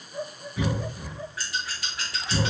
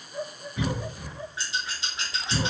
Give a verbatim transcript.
(no speech)